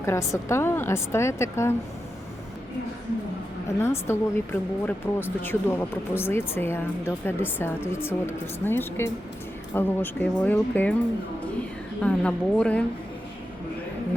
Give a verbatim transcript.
Красота, естетика. На столові прибори просто чудова пропозиція. До п'ятдесят відсотків знижки. Ложки, вилки, набори.